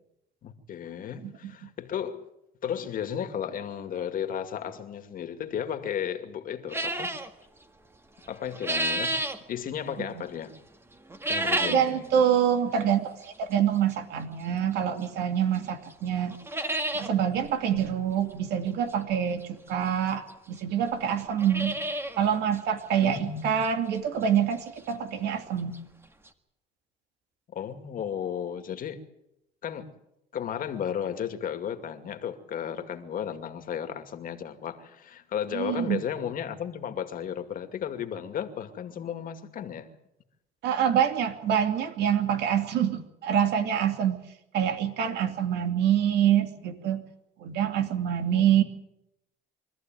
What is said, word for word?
Oke. Itu terus biasanya kalau yang dari rasa asamnya sendiri itu dia pakai bu itu apa? Apa istilahnya? Isinya pakai apa dia? Tergantung, tergantung sih, tergantung masakannya. Kalau misalnya masakannya sebagian pakai jeruk, bisa juga pakai cuka, bisa juga pakai asam. Kalau masak kayak ikan gitu, kebanyakan sih kita pakainya asam. Oh, jadi kan kemarin baru aja juga gue tanya tuh ke rekan gue tentang sayur asamnya Jawa. Kalau Jawa kan Hmm. biasanya umumnya asam cuma buat sayur. Berarti kalau di Bangka bahkan semua masakannya. Ah, ah, banyak, banyak yang pakai asam, rasanya asam. Kayak ikan asam manis gitu, udang asam manis.